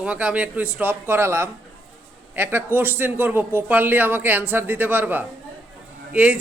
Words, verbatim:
তোমাকে আমি একটু স্টপ করালাম, একটা কোশ্চেন করব, প্রপারলি আমাকে অ্যান্সার দিতে পারবা? এই